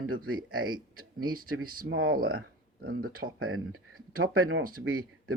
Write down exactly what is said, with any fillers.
end of the eight needs to be smaller than the top end. The top end wants to be the